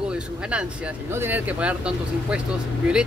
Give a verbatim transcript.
de sus ganancias y no tener que pagar tantos impuestos, Violeta